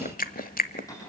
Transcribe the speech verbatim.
(no speech)